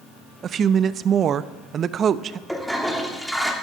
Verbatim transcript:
A few minutes more, and the coach